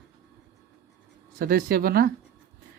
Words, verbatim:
सदस्यपणा